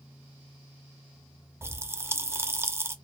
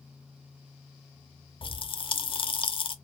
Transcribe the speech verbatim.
(no speech)